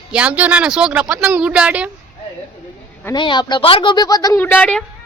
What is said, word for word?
આમ જો નાના છોકરા પતંગ ઉડાડે અને આપડા ભાર્ગવ બી પતંગ ઉડાડે